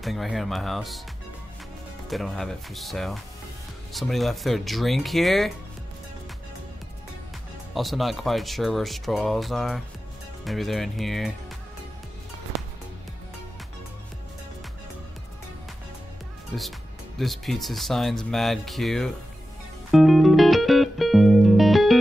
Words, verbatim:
thing right here in my house. They don't have it for sale. Somebody left their drink here. Also not quite sure where straws are. Maybe they're in here. This this pizza sign's mad cute.